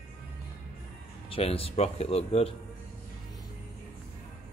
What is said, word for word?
Chain and sprocket look good.